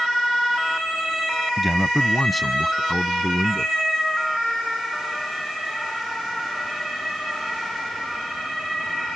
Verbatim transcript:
He got up at once and looked out of the window.